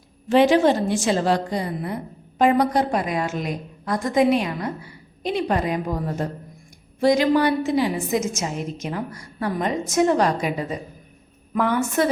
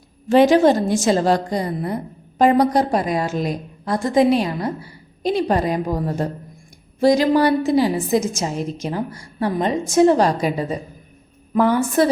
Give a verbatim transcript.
വരവറിഞ്ഞ് ചെലവാക്കുക എന്ന് പഴമക്കാർ പറയാറില്ലേ, അതുതന്നെയാണ് ഇനി പറയാൻ പോകുന്നത്. വരുമാനത്തിനനുസരിച്ചായിരിക്കണം നമ്മൾ ചിലവാക്കേണ്ടത്. മാസ